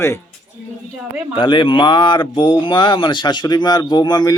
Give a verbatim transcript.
তাহলে মা আর বৌমা মানে শাশুড়ি মা আর বৌমা মিলে